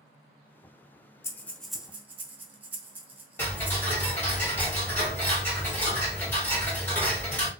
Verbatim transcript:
(no speech)